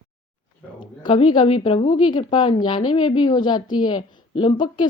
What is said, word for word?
कभी कभी प्रभु की कृपा अनजाने में भी हो जाती है। लुम्पक के